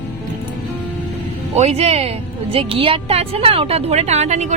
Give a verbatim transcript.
ওই যে যে গিয়ারটা আছে না, ওটা ধরে টানাটানি